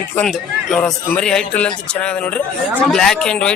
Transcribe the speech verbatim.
ಒಂದು ನೋಡ್ರಿ ಮರಿ ಹೈಟ್ ಇಲ್ಲ ಅಂತ ಚೆನ್ನಾಗದ ನೋಡ್ರಿ ಬ್ಲಾಕ್ ಅಂಡ್ ವೈಟ್